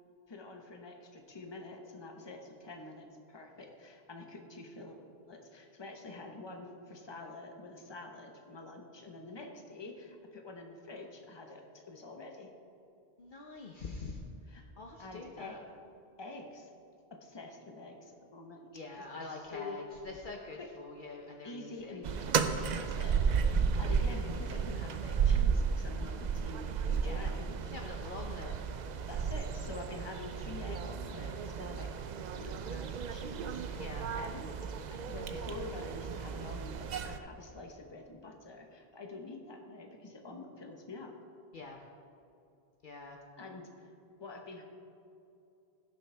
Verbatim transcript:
put it on for an extra two minutes and that was it. So ten minutes, perfect. And I cooked two fillets. So I actually had one for salad with a salad for my lunch. And then the next day I put one in the fridge. I had it, it was all ready. Nice. I'll have to And do e- that. eggs, obsessed with eggs at the moment Yeah, because they're I like so eggs. They're so good quick, for you and they're easy, easy. and inexpensive. And again, because I can have like cheese because I'm not eating jam, You have a little omelette. that's it. So I've been having three egg omelets now about um, two weeks. Yeah. And where before when I used to have an omelette, I'd have a slice of bread and butter, but I don't need that now because the omelette fills me up. Yeah. Yeah. And what I've been